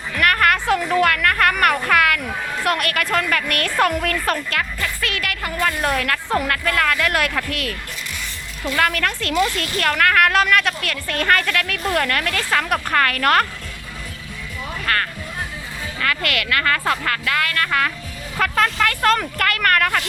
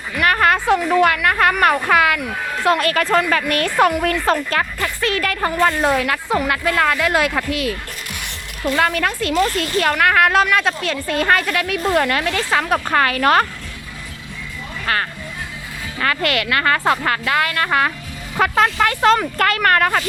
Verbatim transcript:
นะคะส่งด่วนนะคะเหมาคันส่งเอกชนแบบนี้ส่งวินส่งแก๊ปแท็กซี่ได้ทั้งวันเลยนัดส่งนัดเวลาได้เลยค่ะพี่ถุงเรามีทั้งสีม่วงสีเขียวนะคะรอบหน้าจะเปลี่ยนสีให้จะได้ไม่เบื่อนะไม่ได้ซ้ำกับใครเนาะอ่ะหน้าเพจนะคะสอบถามได้นะคะคอตตอนป้ายส้มใกล้มาแล้วค่ะ